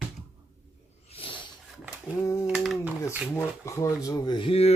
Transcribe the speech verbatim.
And we got some more cards over here.